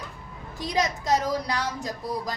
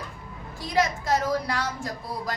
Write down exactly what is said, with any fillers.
કીરત કરો નામ જપો